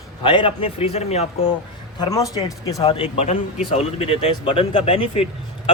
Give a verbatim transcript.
Higher अपने freezer में आपको थर्मोस्टेट्स के साथ एक बटन की सहूलत भी देता है। इस बटन का बेनिफिट